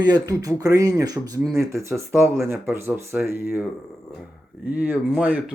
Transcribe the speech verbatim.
Я тут в Україні, щоб змінити це ставлення, перш за все, і, і маю тут